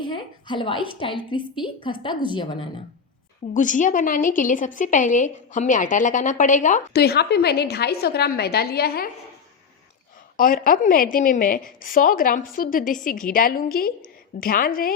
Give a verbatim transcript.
हैं हलवाई style crispy खस्ता गुजिया बनाना। गुजिया बनाने के लिए सबसे पहले हमें आटा लगाना पड़ेगा। तो यहाँ पे मैंने ढाई सौ ग्राम मैदा लिया है और अब मैदे में मैं सौ ग्राम शुद्ध देसी घी डालूंगी। ध्यान रहे